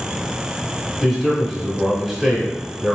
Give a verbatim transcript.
These differences are broadly stated. They're